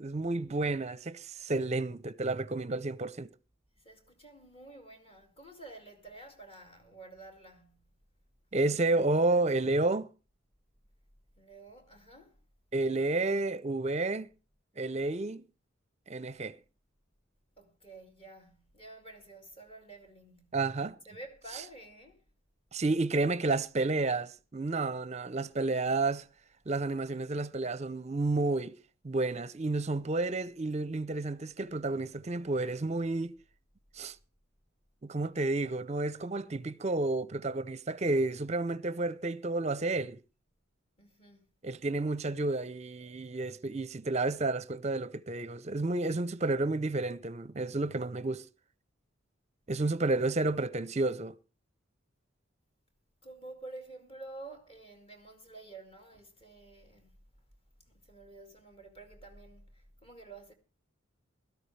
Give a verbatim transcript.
Es muy buena, es excelente, te la recomiendo al cien por ciento. Se escucha muy buena. ¿Cómo se deletrea para guardarla? S O L O Leo, ajá. L E V L I N G. Ok, ya. Ya me apareció solo leveling. Ajá. Se ve padre, ¿eh? Sí, y créeme que las peleas, no, no, las peleas, las animaciones de las peleas son muy buenas y no son poderes y lo, lo interesante es que el protagonista tiene poderes muy, ¿cómo te digo? No es como el típico protagonista que es supremamente fuerte y todo lo hace él. Ujú. Él tiene mucha ayuda y, y, es- y si te la ves te darás cuenta de lo que te digo. Es muy, es un superhéroe muy diferente, eso es lo que más me gusta. Es un superhéroe cero pretencioso. Como por ejemplo en Demon Slayer, ¿no? Este. Se me olvidó su nombre, pero que también como que lo hace